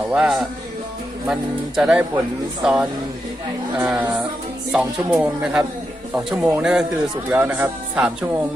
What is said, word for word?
ว่ามันจะได้ผลตอนอ่าสองชั่วโมงนะครับสองชั่วโมงนี่ก็คือสุกแล้วนะครับสามชั่วโมง